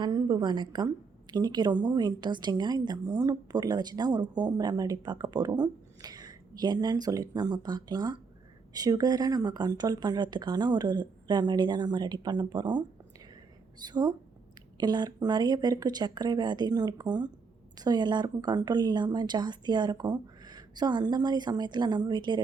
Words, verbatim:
அன்பு வணக்கம். இன்றைக்கி ரொம்பவும் இன்ட்ரெஸ்டிங்காக இந்த மூணு பொருளை வச்சு தான் ஒரு ஹோம் ரெமெடி பார்க்க போகிறோம். என்னன்னு சொல்லிட்டு நம்ம பார்க்கலாம். சுகரை நம்ம கண்ட்ரோல் பண்ணுறதுக்கான ஒரு ரெமெடி தான் நம்ம ரெடி பண்ண போகிறோம். ஸோ எல்லாருக்கும் நிறைய பேருக்கு சர்க்கரை வியாதின்னு இருக்கும். ஸோ எல்லாருக்கும் கண்ட்ரோல் இல்லாமல் ஜாஸ்தியாக இருக்கும். ஸோ அந்த மாதிரி சமயத்தில் நம்ம வீட்டிலே